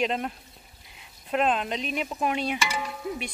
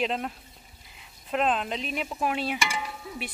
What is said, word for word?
ਜਿਹੜਾ ਨਾ ਫਰਾਨ ਲਈ ਨੇ ਪਕਾਉਣੀ ਆ।